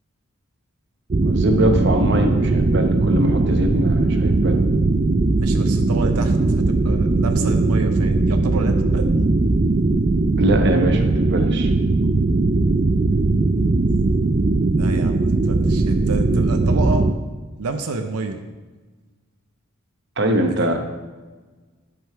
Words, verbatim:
والزيت بيطفو على الميه مش هيتبل، كل ما احط زيت مش هيتبل. ماشي، بس الطبقة اللي تحت هتبقى لامسة للمية، فيعتبر لا تتبل. لا يا باشا ما تتبلش. لا يا عم ما تتبلش، انت تبقى الطبقة لامسة للمية. طيب انت